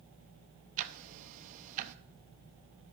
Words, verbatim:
(no speech)